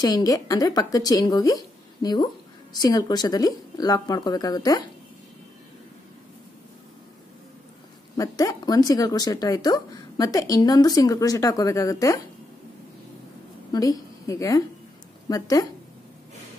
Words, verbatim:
ಚೈನ್ಗೆ ಅಂದ್ರೆ ಪಕ್ಕದ ಚೈನ್ಗೆ ಹೋಗಿ ನೀವು ಸಿಂಗಲ್ ಕ್ರೋಶದಲ್ಲಿ ಲಾಕ್ ಮಾಡ್ಕೋಬೇಕಾಗುತ್ತೆ. ಮತ್ತೆ ಒಂದು ಸಿಂಗಲ್ ಕ್ರೋಶೆಟ್ ಆಯ್ತು. ಮತ್ತೆ ಇನ್ನೊಂದು ಸಿಂಗಲ್ ಕ್ರೋಶೆಟ್ ಹಾಕೋಬೇಕಾಗುತ್ತೆ ನೋಡಿ ಹೀಗೆ. ಮತ್ತೆ